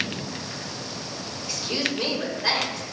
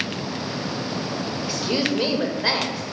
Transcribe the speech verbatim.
Excuse me, but thanks.